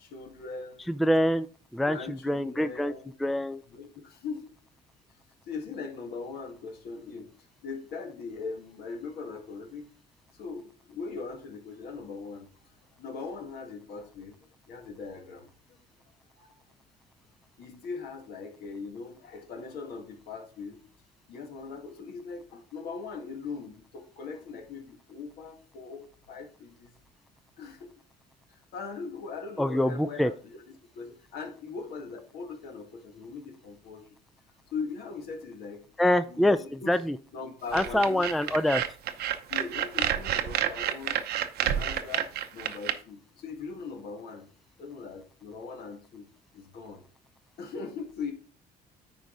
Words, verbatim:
children, grandchildren, great grandchildren, grandchildren. So you see, like number one question, you the, that day, um, I remember that call. I think so. When you're answering the question, that number one, number one has a pathway. He has a diagram. He still has like a you know explanation of the pathway. He has another. So it's like number one alone to collecting like maybe over four, five pages. So I don't know. I don't know Of what your kind book why text. I'm doing this question. And the worst part is that all those kind of questions will make it compulsory. So you- how we set it is like Eh, you yes, must put exactly. number Answer one. one and others. Yes, you have to put number one to answer number two. So if you don't know number one, just know that number one and two is gone. So